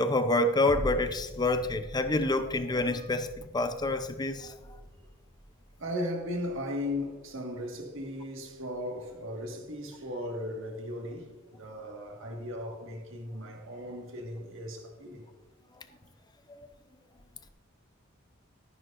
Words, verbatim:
of a workout, but it's worth it. Have you looked into any specific pasta recipes? I have been eyeing some recipes for uh, recipes for ravioli. The idea of making my own filling is appealing.